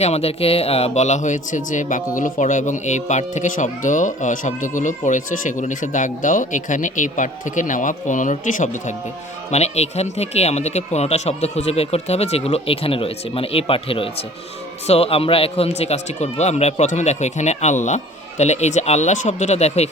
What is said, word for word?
আমাদেরকে বলা হয়েছে যে বাক্যগুলো পড়ো এবং এই পাঠ থেকে শব্দ শব্দগুলো পড়েছো সেগুলো নিচে দাগ দাও। এখানে এই পাঠ থেকে নেওয়া পনেরোটি শব্দ থাকবে, মানে এখান থেকে আমাদেরকে পনেরোটা শব্দ খুঁজে বের করতে হবে যেগুলো এখানে রয়েছে, মানে এই পাঠে রয়েছে। সো আমরা এখন যে কাজটি করব, আমরা প্রথমে দেখো এখানে আল্লাহ, তাহলে এই যে আল্লাহ শব্দটা দেখো